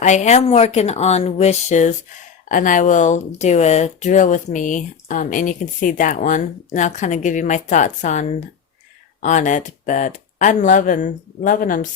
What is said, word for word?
I am working on wishes, and I will do a drill with me, um, and you can see that one, and I'll kind of give you my thoughts on on it, but I'm loving loving them